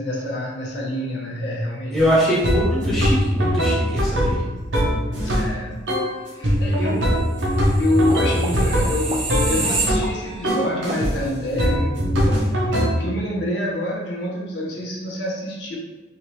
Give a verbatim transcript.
nessa, nessa linha, né? É, realmente. Eu achei muito chique, muito chique essa linha. É, eu, eu achei muito legal. Eu não assisti esse episódio, mas é, é, o que eu me lembrei agora de um outro episódio, não sei se você assistiu,